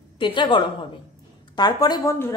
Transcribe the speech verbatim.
তেলটা গরম হবে। তারপরে বন্ধুরা